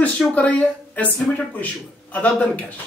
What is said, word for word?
issue कर रही है, एस लिमिटेड को इश्यू है अदर देन कैश।